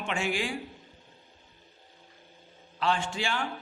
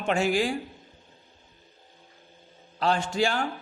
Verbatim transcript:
पढ़ेंगे ऑस्ट्रिया